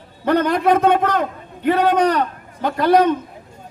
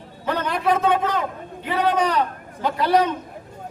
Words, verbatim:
మనం మాట్లాడుతున్నప్పుడు ఈరోజు మా కళ్ళం